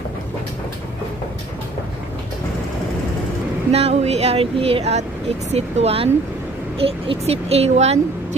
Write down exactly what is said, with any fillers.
Now we are here at exit one, exit A one.